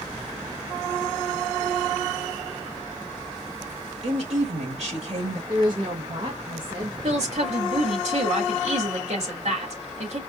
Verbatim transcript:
In the evening, she came back. There is no but, I said. Bill's coveted booty, too. I could easily guess at that. It can't...